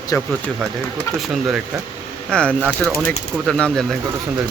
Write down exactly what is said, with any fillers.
বাচ্চা প্রচুর হয়। দেখেন কত সুন্দর একটা, হ্যাঁ আসলে অনেক কবুতর নাম জানেন কত সুন্দর